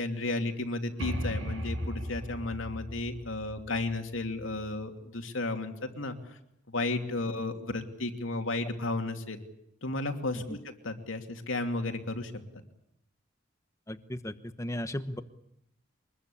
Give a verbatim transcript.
आणि रिॲलिटीमध्ये तीच आहे. म्हणजे पुढच्याच्या मनामध्ये अ, काही नसेल अ, दुसरं म्हणतात ना, वाईट अ, वृत्ती किंवा वाईट भाव नसेल. तुम्हाला हं, फसवू हं. शकतात ते असे स्कॅम वगैरे करू शकतात. अगदीच, अगदीच आणि असे ब